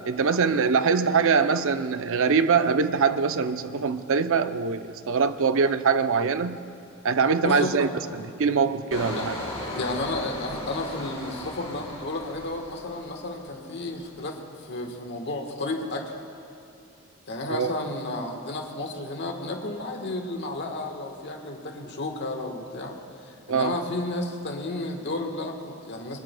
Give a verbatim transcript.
انت مثلا لاحظت حاجه مثلا غريبه، قابلت حد مثلا من ثقافه مختلفه واستغربت هو بيعمل حاجه معينه، اتعاملت معاه بص ازاي انا مثلا؟ احكي لي موقف كده ولا حاجه. يعني انا انا في السفر اللي انا كنت بقول لك عليه دوت، مثلا مثلا كان في اختلاف في في موضوع في طريقه الاكل. يعني احنا مثلا عندنا في مصر هنا بناكل عادي المعلقه، لو في اكل بتاكل بشوكه لو بتاع. انما اه في ناس تانيين من الدول اللي انا كنت يعني الناس